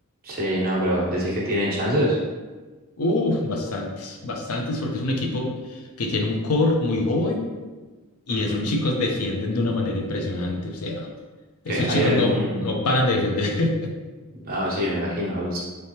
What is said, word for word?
Sí, no, pero decís que tiene chances. Uh, bastantes, bastantes, porque es un equipo que tiene un core muy joven y esos Ujú. chicos defienden de una manera impresionante. O sea, Que esos hay chicos no, no en... paran de defender. Ah, sí, me imagino.